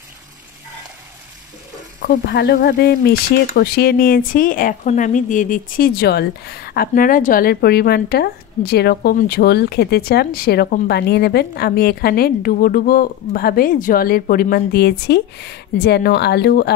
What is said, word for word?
খুব ভালোভাবে মিশিয়ে কষিয়ে নিয়েছি। এখন আমি দিয়ে দিচ্ছি জল। আপনারা জলের পরিমাণটা যেরকম ঝোল খেতে চান সেরকম বানিয়ে নেবেন। আমি এখানে ডুবো ডুবো ভাবে জলের পরিমাণ দিয়েছি যেন আলু